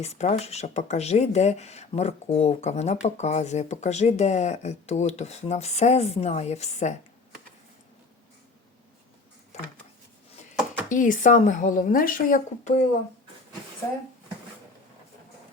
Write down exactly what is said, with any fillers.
І спрашуєш, а покажи, де морковка, вона показує, покажи, де то-то, вона все знає, все. Так. І саме головне, що я купила, це